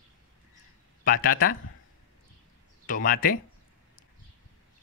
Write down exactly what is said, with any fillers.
patata, tomate,